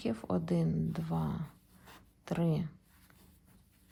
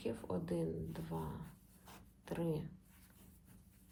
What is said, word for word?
один, два, три,